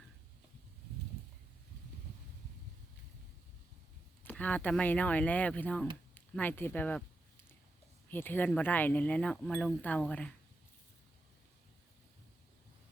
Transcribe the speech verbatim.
หาแต่ไม่น้อยแล้วพี่น้องไม่ที่แบบแบบเฮ็ดเทือนบ่ได้นี่แหละเนาะมาลงเตาก็ได้